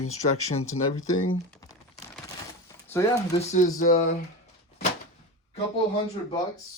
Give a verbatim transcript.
instructions and everything. So yeah, this is a couple hundred bucks.